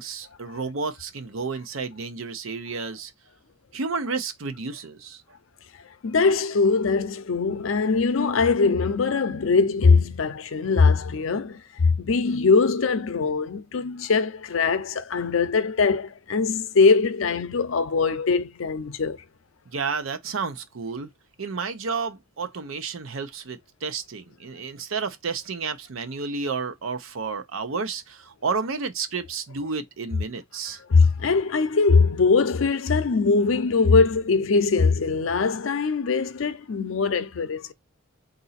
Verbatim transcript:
s- robots can go inside dangerous areas, human risk reduces. That's true, that's true. And you know, I remember a bridge inspection last year. We used a drone to check cracks under the deck and saved time to avoid danger. Yeah, that sounds cool. In my job, automation helps with testing. In- instead of testing apps manually or, or for hours, automated scripts do it in minutes. And I think both fields are moving towards efficiency. Last time wasted more accuracy.